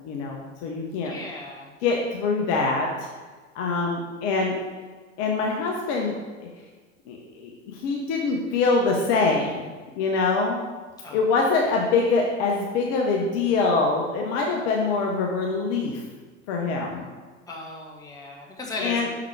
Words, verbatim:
you know, so you can't Yeah. get through that. Um, and and my husband, he he didn't feel the same, you know? It Oh. wasn't a big a as big of a deal. It might have been more of a relief for him. Oh, yeah, because that is And